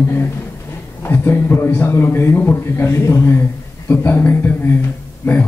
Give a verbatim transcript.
Estoy improvisando lo que digo porque Carlitos me, totalmente me, me dejó.